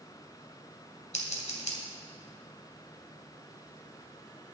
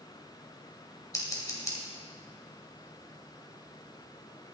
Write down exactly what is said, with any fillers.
(no speech)